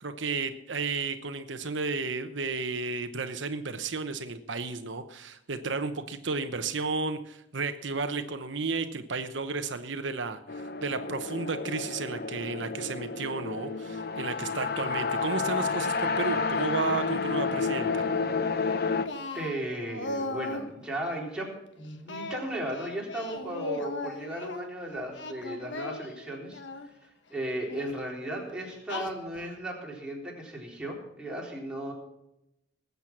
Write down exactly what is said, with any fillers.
Creo que eh, con la intención de, de realizar inversiones en el país, ¿no? De traer un poquito de inversión, reactivar la economía y que el país logre salir de la, de la profunda crisis en la que, en la que se metió, ¿no? En la que está actualmente. ¿Cómo están las cosas por Perú? ¿Cómo va con tu nueva presidenta? Eh, bueno, ya, ya, ya nueva, ¿no? Ya estamos por, por llegar a un año de las, de las nuevas elecciones. Eh, en realidad esta no es la presidenta que se eligió, ya, sino